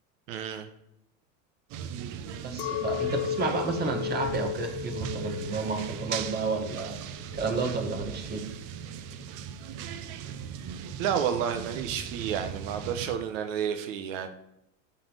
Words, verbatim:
امم. بس بقى انت بتسمع بقى مثلا شعبي او كده كتير، مثلا اللي هو مهرجانات بقى ولا الكلام ده، ولا مالكش فيه؟ لا والله ماليش فيه، يعني ما اقدرش اقول ان انا ليا فيه يعني.